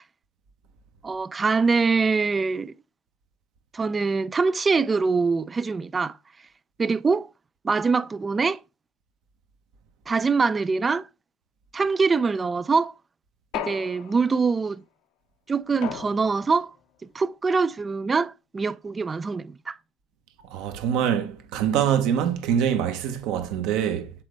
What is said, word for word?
어 간을 저는 참치액으로 해 줍니다. 그리고 마지막 부분에 다진 마늘이랑 참기름을 넣어서 이제 물도 쪼끔 더 넣어서 이제 푹 끓여 주면 미역국이 완성됩니다. 아, 정말 간단하지만 굉장히 맛있을 것 같은데